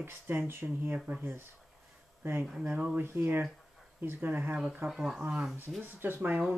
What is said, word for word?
extension here for his thing. And then over here, he's going to have a couple of arms. And this is just my own